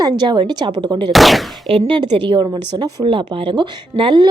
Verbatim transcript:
அஞ்சாக வேண்டி சாப்பிட்டு கொண்டு இருக்கோம். என்னென்னு தெரியணும்னு சொன்னால் ஃபுல்லாக பாருங்க. நல்ல